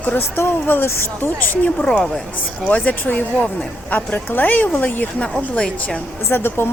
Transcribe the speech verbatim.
Використовували штучні брови з козячої вовни, а приклеювали їх на обличчя за допомогою